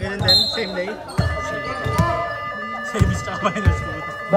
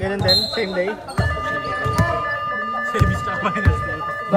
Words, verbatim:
And then same day. Same star minus two.